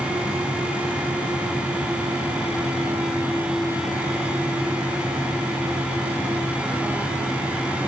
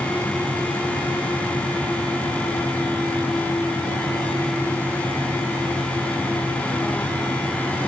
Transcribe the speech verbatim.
(no speech)